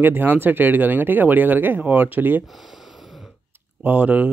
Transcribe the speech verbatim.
ध्यान से ट्रेड करेंगे, ठीक है, बढ़िया करके। और चलिए, और